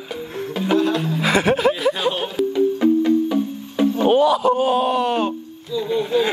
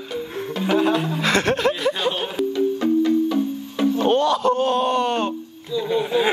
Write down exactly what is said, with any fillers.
โอ้โห